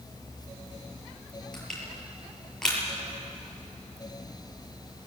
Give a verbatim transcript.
(no speech)